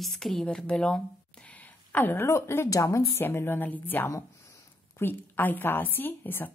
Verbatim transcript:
scrivervelo. Allora lo leggiamo insieme e lo analizziamo. Qui ai casi, esattamente